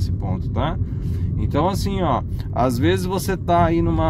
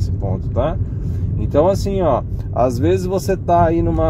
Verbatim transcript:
esse ponto, tá? Então assim, ó, às vezes você tá aí numa